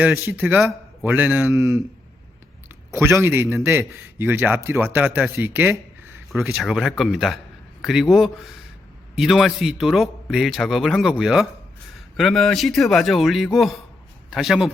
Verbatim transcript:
시트가 원래는 고정이 되어 있는데 이걸 이제 앞뒤로 왔다 갔다 할 수 있게 그렇게 작업을 할 겁니다. 그리고 이동할 수 있도록 레일 작업을 한 거고요. 그러면 시트 마저 올리고 다시 한번